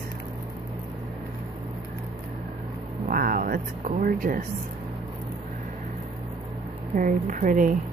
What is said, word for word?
Wow, that's gorgeous. Very pretty.